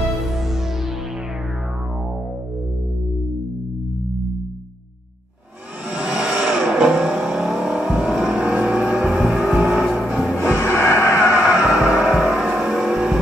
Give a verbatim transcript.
(no speech)